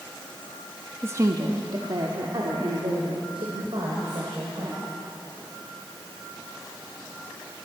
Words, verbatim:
The stranger declared her other inability to comply with sexual threat.